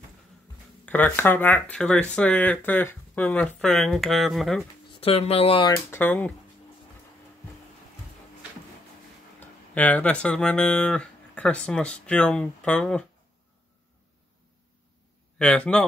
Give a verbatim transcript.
Can I can't actually see it with my finger and let's turn my light on. Yeah, this is my new Christmas jumper. Yeah, it's not